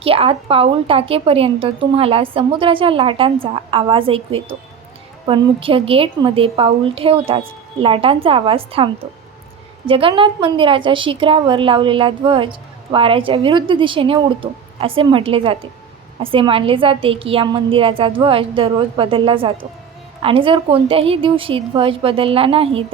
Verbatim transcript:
की आत पाऊल टाकेपर्यंत तुम्हाला समुद्राच्या लाटांचा आवाज ऐकू येतो, पण मुख्य गेटमध्ये पाऊल ठेवताच लाटांचा आवाज थांबतो. जगन्नाथ मंदिराच्या शिखरावर लावलेला ध्वज वाऱ्याच्या विरुद्ध दिशेने उडतो असे म्हटले जाते. असे मानले जाते की या मंदिराचा ध्वज दररोज बदलला जातो आणि जर कोणत्याही दिवशी ध्वज बदलला नाही